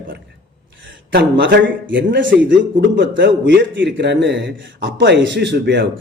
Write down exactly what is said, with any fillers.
பாருங்க. தன் மகள் என்ன செய்து குடும்பத்தை உயர்த்தி இருக்கிறான்னு அப்பா எஸ் வி சுப்பையாவுக்கு